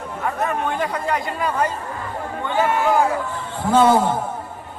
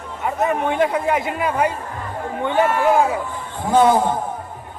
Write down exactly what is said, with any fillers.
আর তার মহিলা সাজে আইছেন না ভাই, মহিলা ভালো লাগে শোনা বাবু।